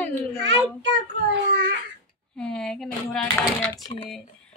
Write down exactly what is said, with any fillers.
হ্যাঁ এখানে ঘোড়ার গাড়ি আছে।